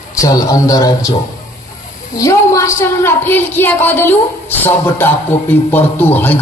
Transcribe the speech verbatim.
चल अंदर आबि जो। यो मास्टर हमरा फेल किया कह देलू? सबटा कॉपी पर तू है